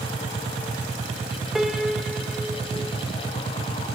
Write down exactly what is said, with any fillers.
(no speech)